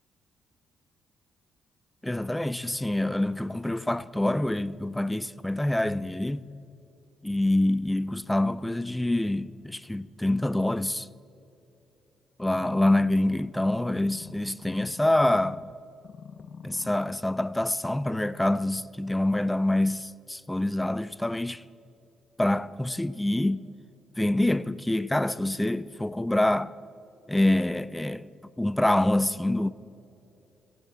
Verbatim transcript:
Exatamente, assim, eu lembro que eu comprei o Factório, ele, eu paguei cinquenta reais nele e, e ele custava coisa de, acho que trinta dólares lá, lá na gringa. Então, eles, eles têm essa, essa, essa adaptação para mercados que tem uma moeda mais desvalorizada, justamente para conseguir vender. Porque, cara, se você for cobrar é, é, um para um assim, do